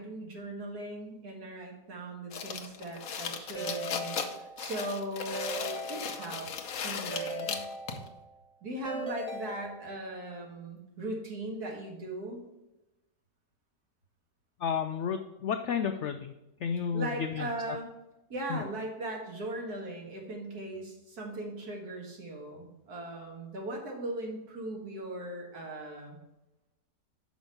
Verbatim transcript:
do journaling and I write down the things that I should. So it helps anyway. Do you have like that um, routine that you do? Um, ru- what kind of routine? Can you give Like me an example? uh yeah, Mhm. like that journaling if in case something triggers you. Um the one that will improve your uh